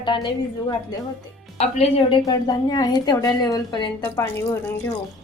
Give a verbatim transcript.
वाटाणे भिजू घातले होते। आपले जेवढे कडधान्य आहे तेवढ्या लेवल पर्यंत पाणी भरून घेऊ।